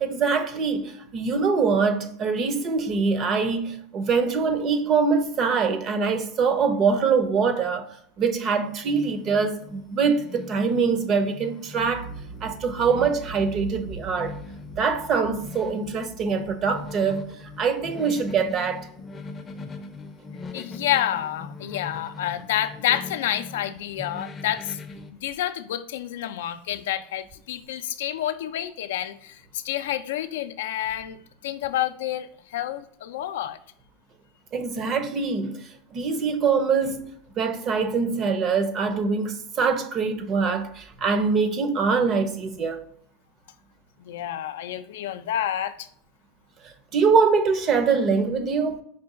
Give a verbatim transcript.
Exactly. You know what? Recently, I went through an e commerce site and I saw a bottle of water which had three liters with the timings where we can track as to how much hydrated we are. That sounds so interesting and productive. I think we should get that. Yeah, yeah, uh, that that's a nice idea. That's These are the good things in the market that helps people stay motivated and stay hydrated and think about their health a lot. Exactly. These e commerce websites and sellers are doing such great work and making our lives easier. Yeah, I agree on that. Do you want me to share the link with you?